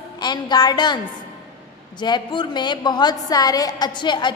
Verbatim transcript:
And gardens. Jaipur में बहुत सारे अच्छे